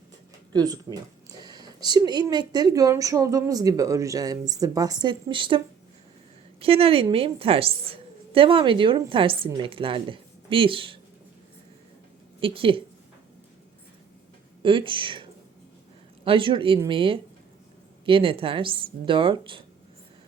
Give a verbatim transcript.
gözükmüyor. Şimdi ilmekleri görmüş olduğumuz gibi öreceğimizi bahsetmiştim. Kenar ilmeğim ters. Devam ediyorum ters ilmeklerle. bir, iki, üç, ajur ilmeği gene ters, dört,